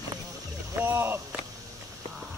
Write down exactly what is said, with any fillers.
Whoa!